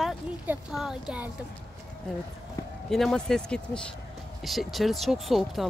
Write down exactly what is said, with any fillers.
Ben ilk defa geldim. Evet. Yine ama ses gitmiş. İçerisi çok soğuktu ama.